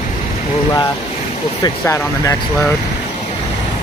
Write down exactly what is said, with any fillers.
We'll, uh, we'll fix that on the next load.